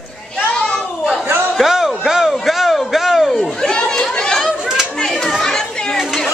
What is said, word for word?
Go, go, go, go.